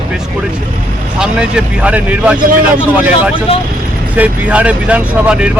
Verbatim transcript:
পেশ করেছে। সামনে যে বিহারে নির্বাচন, বিধানসভা নির্বাচন, সেই বিহারে বিধানসভা নির্বাচন